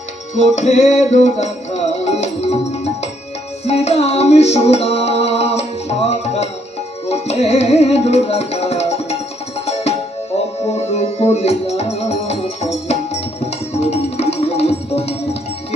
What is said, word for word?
কোঠের রাখাল শ্রীরাম সুদাম সখা কোঠের রাখাল অপরূপ লীলা